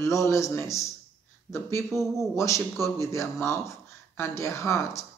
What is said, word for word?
lawlessness. The people who worship God with their mouth and their heart